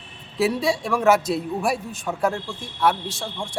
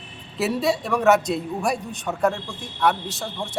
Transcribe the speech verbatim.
কেন্দ্রে এবং রাজ্যে উভয় দুই সরকারের প্রতি আর বিশ্বাস ভরসা